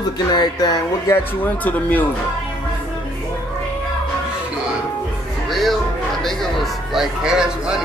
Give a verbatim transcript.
music and everything. What got you into the music? Shit, for real, I think it was like Cash Money.